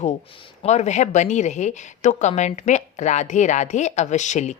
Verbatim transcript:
हो और वह बनी रहे तो कमेंट में राधे राधे अवश्य लिखें।